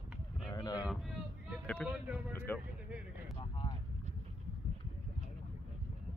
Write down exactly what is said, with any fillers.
Alright, uh, Pippin, let's go.